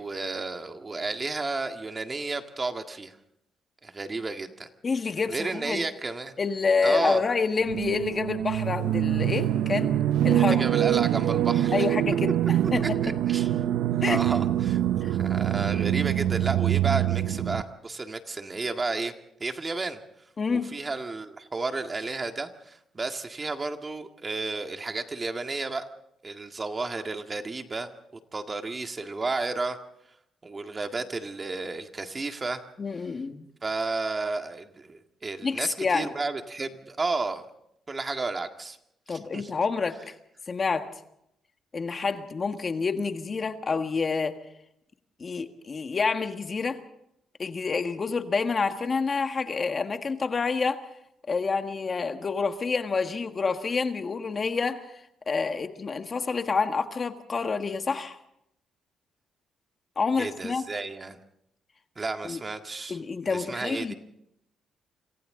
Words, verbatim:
و- وآلهة يونانية بتعبد فيها، غريبة جدا. ايه اللي جاب غير ان صحيح هي ال- كمان ال- على اه رأي الليمبي، ايه اللي جاب البحر عند ال ايه كان اللي جاب الهضبة؟ القلعة جنب البحر. ايوه حاجة كده. اه آه، غريبة جدا. لا وايه بقى الميكس بقى؟ بص الميكس ان هي بقى ايه، هي في اليابان امم وفيها الحوار الآلهة ده، بس فيها برضو آه، الحاجات اليابانية بقى، الظواهر الغريبة والتضاريس الوعرة والغابات ال- الكثيفة. أمم. ميكس فالناس كتير يعني. بقى بتحب اه كل حاجة والعكس. طب انت عمرك سمعت ان حد ممكن يبني جزيرة او ي... ي... يعمل جزيرة؟ الج- الجزر دايما عارفينها انها حاجة اماكن طبيعية، آه، يعني آه، جغرافيا وجيوغرافيا بيقولوا ان هي آه، ات- انفصلت عن اقرب قارة ليها، صح؟ عمرك ايه ده سمعت؟ ازاي يعني؟ لا ما ال- سمعتش. ال- انت دي اسمها ايه دي؟ متخيل